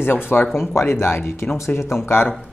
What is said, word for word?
quiser um celular com qualidade, que não seja tão caro,